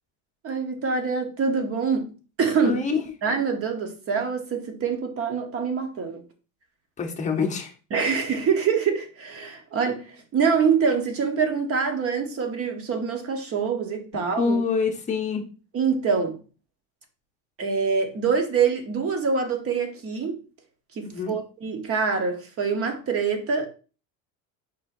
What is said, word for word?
Oi, Vitória, tudo bom? Oi? Ai, meu Deus do céu, esse, esse tempo tá, no- tá me matando. Pois realmente. Olha, não, então, você tinha me perguntado antes sobre, sobre meus cachorros e tal. Oi, sim. Então, é, dois dele, duas eu adotei aqui, que Uhum. foi, cara, que foi uma treta.